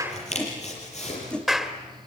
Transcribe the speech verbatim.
(no speech)